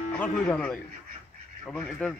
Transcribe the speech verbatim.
আমার খুবই ভালো লাগে এবং এটার